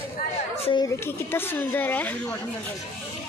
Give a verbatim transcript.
सो ये देखिए कितना सुंदर है।